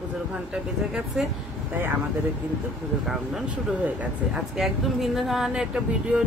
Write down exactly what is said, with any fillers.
পুজোর ঘন্টা বেজে গেছে, তাই আমাদেরও কিন্তু পুজোর কাউন্টডাউন শুরু হয়ে গেছে। আজকে একদম ভিন্ন ধরনের একটা ভিডিও